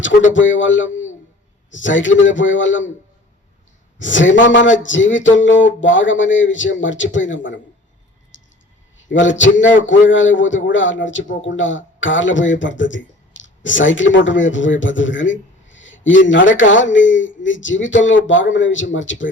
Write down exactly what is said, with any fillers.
నడుచుకుంటూ పోయేవాళ్ళం, సైకిల్ మీద పోయేవాళ్ళం. శ్రమ మన జీవితంలో భాగమనే విషయం మర్చిపోయినాం మనం. ఇవాళ చిన్న కూరగాయలకు పోతే కూడా నడిచిపోకుండా కార్లో పోయే పద్ధతి, సైకిల్ మోటార్ మీద పోయే పద్ధతి. కానీ ఈ నడక నీ నీ జీవితంలో భాగమనే విషయం మర్చిపోయింది.